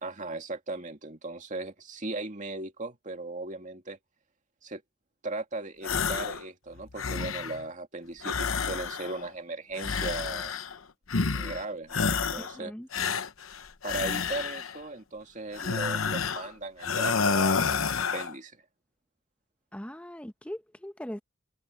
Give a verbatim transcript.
Ajá, exactamente. Entonces, sí hay médicos, pero obviamente se trata de evitar esto, ¿no? Porque, bueno, las apendicitis suelen ser unas emergencias graves, ¿no? Entonces, Ujú. para evitar eso, entonces los, los mandan a hacer el apéndice. Ay, qué, qué interesante.